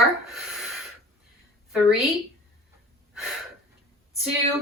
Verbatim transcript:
three, two,